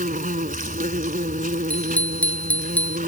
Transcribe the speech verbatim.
(no speech)